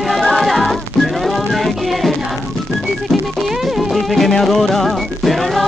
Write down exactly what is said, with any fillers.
Me adora, pero no me quiere nada. Dice que me quiere, dice que me adora, pero no